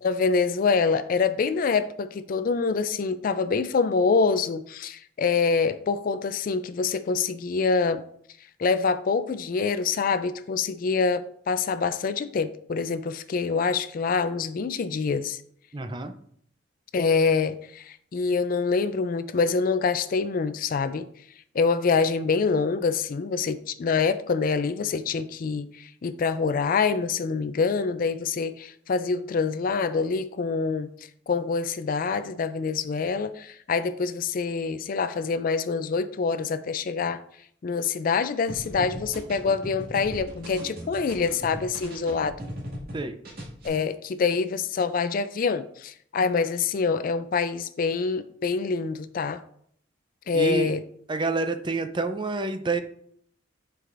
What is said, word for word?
na Venezuela, era bem na época que todo mundo, assim, estava bem famoso, é, por conta, assim, que você conseguia levar pouco dinheiro, sabe? Tu conseguia passar bastante tempo. Por exemplo, eu fiquei, eu acho que lá uns vinte dias. Aham. É, e eu não lembro muito, mas eu não gastei muito, sabe? É uma viagem bem longa, assim. Você, t- na época, né, ali você tinha que ir para Roraima, se eu não me engano, daí você fazia o translado ali com, com algumas cidades da Venezuela. Aí depois você, sei lá, fazia mais umas oito horas até chegar numa cidade. Dessa cidade você pega o avião para a ilha, porque é tipo uma ilha, sabe, assim, isolado Sei. é, que daí você só vai de avião. Ai, mas assim, ó, é um país bem, bem lindo, tá? E É, a galera tem até uma ideia.